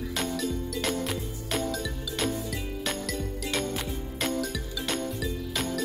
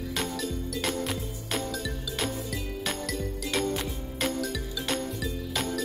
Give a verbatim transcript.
(no speech)